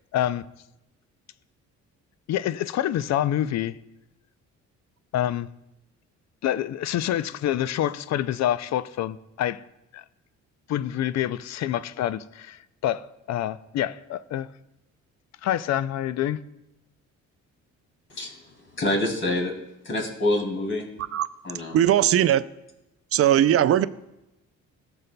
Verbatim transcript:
Um, yeah, it, it's quite a bizarre movie. Um, like, so, so it's the, the short is quite a bizarre short film. I wouldn't really be able to say much about it, but uh, yeah. Uh, uh, hi Sam, how are you doing? Can I just say that? Can I spoil the movie or no? We've all seen it, so yeah, we're gonna